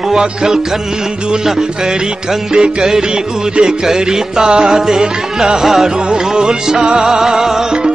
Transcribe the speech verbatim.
वखल खंदुना करी खंगदे करी उदे करी तादे नहारोल सा